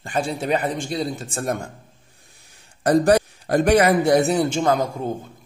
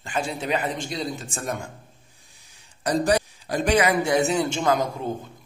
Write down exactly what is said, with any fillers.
الحاجة اللي انت بيعها دي مش قادر انت تسلمها. البيع البيع عند اذان الجمعة مكروه.